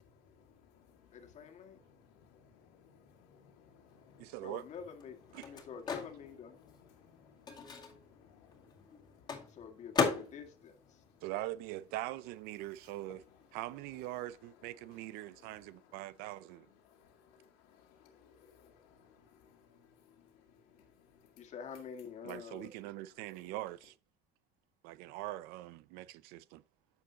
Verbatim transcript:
They the same lane? You said so what? Another me, so another meter. So it'd be a different distance. So that would be a thousand meters. So if, how many yards make a meter and times it by a thousand? You said how many? Uh, like so we can understand in yards, like in our um metric system.